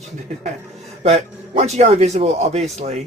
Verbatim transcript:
But once you go invisible, obviously,